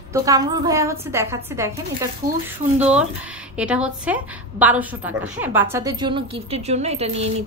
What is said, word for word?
তো কামরুল ভাইয়া হচ্ছে দেখাচ্ছে, দেখেন এটা খুব সুন্দর, এটা হচ্ছে বারোশো টাকা। হ্যাঁ, বাচ্চাদের জন্য গিফটের জন্য এটা নিয়ে